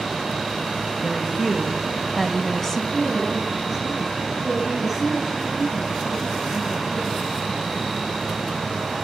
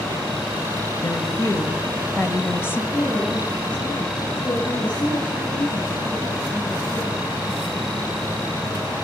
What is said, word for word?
you and your superior.